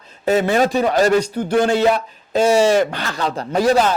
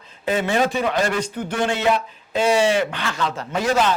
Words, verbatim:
ee meena inuu ceebaystuu doonaya ee maxaa qaldan mayada